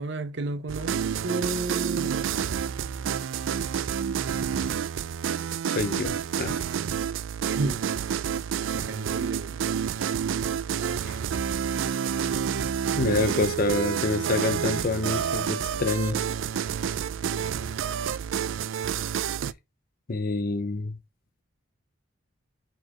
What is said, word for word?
Una que no conozco. veintiuno. Me da cosa que me sacan tanto anuncios extraños. Y...